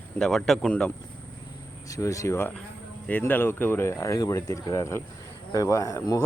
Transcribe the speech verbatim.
இந்த வட்டக்குண்டம் சிவசிவா எந்த அளவுக்கு ஒரு அழகுபடுத்தியிருக்கிறார்கள். முக